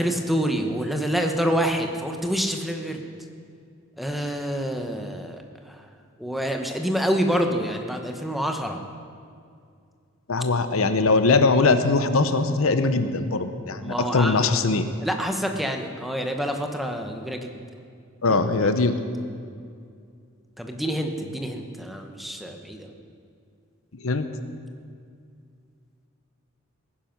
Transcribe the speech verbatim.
ستوري ولازم الاقي اصدار واحد، فقلت وش فلابي بيرد. آه ومش قديمه قوي برضو يعني بعد ألفين وعشرة. لا هو يعني لو اللعبه معموله ألفين وحداشر اصلا فهي قديمه جدا برضه يعني ما هو اكتر من عشر سنين. لا حاسك يعني اه يعني بقى لها فتره كبيره جدا. اه هي قديمه. طب اديني هنت اديني هنت انا مش بعيده. هنت